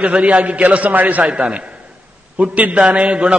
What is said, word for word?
ಸರಿಯಾಗಿ ಕೆಲಸ ಮಾಡಿ ಸಾಯ್ತಾನೆ. ಹುಟ್ಟಿದ್ದಾನೆ, ಗುಣ